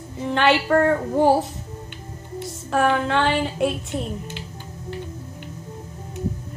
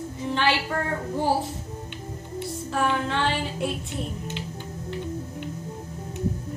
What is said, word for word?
Sniper Wolf uh, nine eighteen.